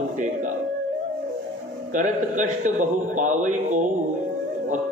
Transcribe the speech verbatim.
टेका, करत कष्ट बहु पावई को